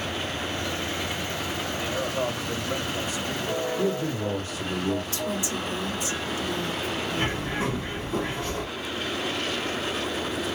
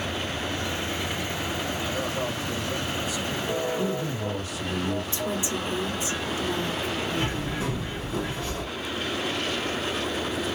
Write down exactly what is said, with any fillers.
twenty-eight.